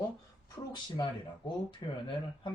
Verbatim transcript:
프록시말이라고 표현을 합니다.